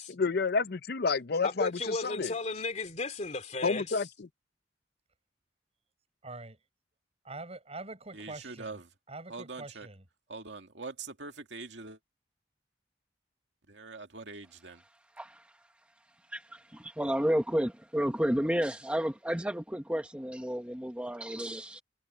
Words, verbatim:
Dude, yeah, that's what you like, bro. That's I why bet you wasn't telling niggas this in the fence. All right. I have a I have a quick you question. You should have. I have a Hold quick on, question. Check. Hold on. What's the perfect age of the there? At what age then? Hold on, real quick, real quick. Amir, I have a, I just have a quick question, and we'll we'll move on with it.